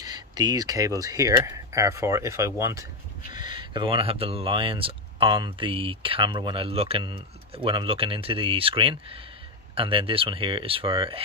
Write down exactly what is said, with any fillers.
These cables here are for if I want if I want to have the lines on the camera when I looking when I'm looking into the screen, and then this one here is for